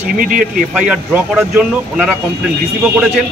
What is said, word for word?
Immediately FIR draw করার জন্য ওনারা কমপ্লেন রিসিভও করেছেন।